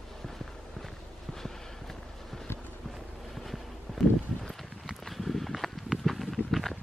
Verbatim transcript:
(no speech)